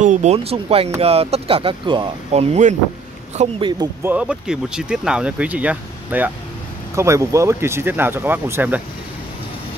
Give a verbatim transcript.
Dù bốn xung quanh uh, tất cả các cửa còn nguyên, không bị bục vỡ bất kỳ một chi tiết nào nha quý chị nhá. Đây ạ, không hề bục vỡ bất kỳ chi tiết nào cho các bác cùng xem đây.